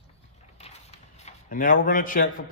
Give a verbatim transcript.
And now we're going to check for